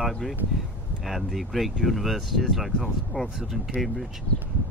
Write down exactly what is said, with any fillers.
Library and the great universities like Oxford and Cambridge